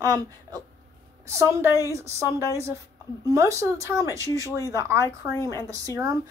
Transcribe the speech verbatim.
Um, some days, some days, if most of the time, it's usually the eye cream and the serum.